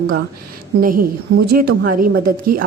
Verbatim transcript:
नहीं, मुझे तुम्हारी मदद की